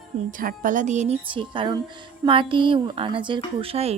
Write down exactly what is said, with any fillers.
ঝাঁটপালা দিয়ে নিচ্ছি, কারণ মাটি আনাজের খোসা